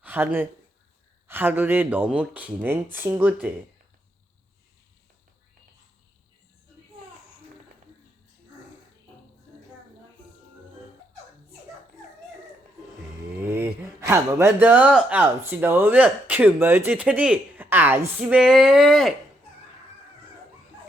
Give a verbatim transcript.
하루, 하루를 너무 기는 친구들. 에이, 한 번만 더 아홉 시 넘으면 금방 줄 테니 안심해.